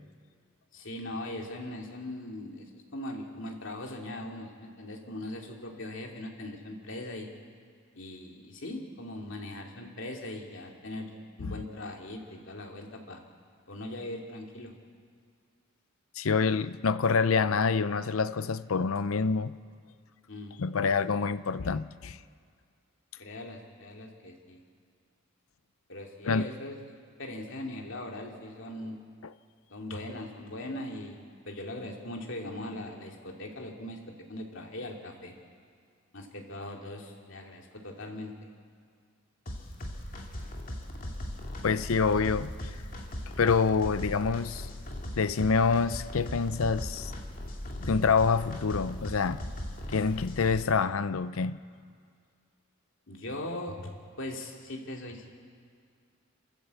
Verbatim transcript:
Sí, no, y eso, en, eso, en- eso es como el, como el trabajo soñado, uno, ¿me entendés? Como uno ser su propio jefe, uno tener su empresa y, y, y sí, como manejar su empresa y ya tener un buen trabajito y toda la vuelta para uno ya vivir tranquilo. Sí, hoy el no correrle a nadie, uno hacer las cosas por uno mismo, me Mm, parece algo muy importante. créalas, créalas que sí. Pero sí, Pero, esas experiencias a nivel laboral sí son, son buenas, son buenas y pues yo le agradezco mucho, digamos, a la, la discoteca, la última discoteca donde trabajé y al café. Más que todo a los dos, le agradezco totalmente. pues sí, obvio. Pero, digamos, decime vos qué pensás de un trabajo a futuro. O sea, ¿en qué te ves trabajando o qué? Yo, pues, si te soy